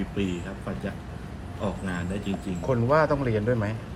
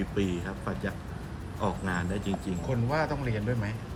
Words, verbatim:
ปีครับกว่าจะออกงานได้จริงๆคนว่าต้องเรียนด้วยไหม